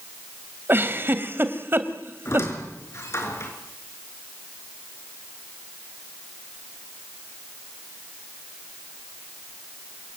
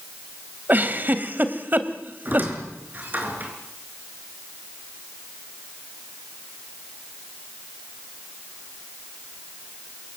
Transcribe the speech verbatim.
(no speech)